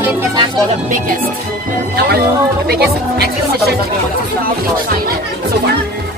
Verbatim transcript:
For the biggest, our the biggest exhibition so far.